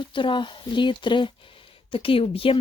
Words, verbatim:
півтора літри. Такий об'єм.